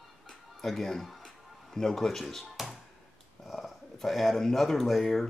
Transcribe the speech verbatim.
again, no glitches. Uh, if I add another layer